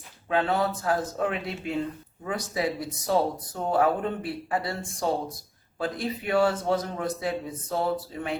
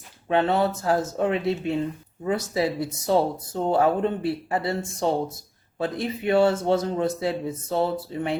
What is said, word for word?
groundnut has already been roasted with salt, so I wouldn't be adding salt. But if yours wasn't roasted with salt, you might